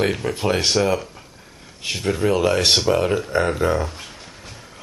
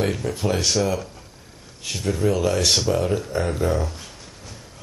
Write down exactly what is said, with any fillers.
cleaned my place up. She's been real nice about it, and uh,